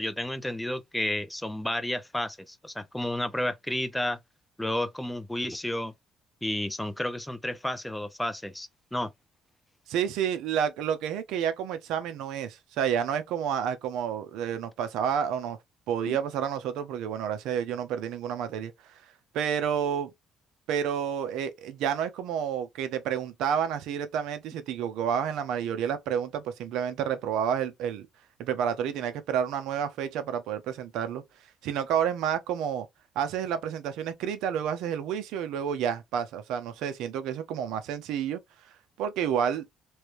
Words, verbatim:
Yo tengo entendido que son varias fases, o sea, es como una prueba escrita, luego es como un juicio y son, creo que son tres fases o dos fases. No, Sí, sí, la- lo que es es que ya como examen no es, o sea, ya no es como, a- a- como eh, nos pasaba o nos podía pasar a nosotros, porque bueno, gracias a Dios yo no perdí ninguna materia, pero, pero eh, ya no es como que te preguntaban así directamente y si te equivocabas en la mayoría de las preguntas, pues simplemente reprobabas el, el, el preparatorio y tenías que esperar una nueva fecha para poder presentarlo, sino que ahora es más como haces la presentación escrita, luego haces el juicio y luego ya pasa. O sea, no sé, siento que eso es como más sencillo, porque igual.